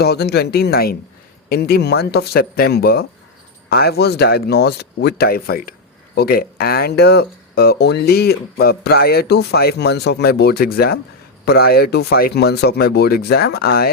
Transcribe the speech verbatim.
twenty twenty-nine, in the month of September, I was diagnosed with typhoid. Okay, and uh, uh, only uh, prior to five months of my board's exam, prior to five months of my board exam, I